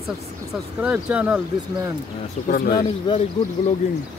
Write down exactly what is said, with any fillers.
Subscribe channel this man. Uh, this man is very good vlogging.